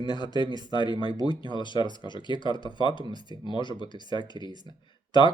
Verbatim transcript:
негативні сценарії майбутнього, але ще раз кажу, як є карта фатумності, може бути всяке різне. Так,